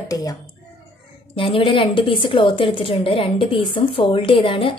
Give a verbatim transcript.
Cut ചെയ്യാം. ഞാനിവിടെ രണ്ട് പീസ് ക്ലോത്ത് എടുത്തിട്ടുണ്ട്. രണ്ട് പീസും ഫോൾഡ് ചെയ്താണ്